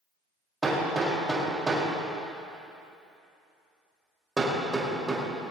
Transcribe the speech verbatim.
(no speech)